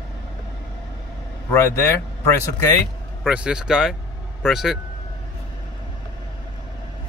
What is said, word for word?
Right there, press OK, press this guy, press it.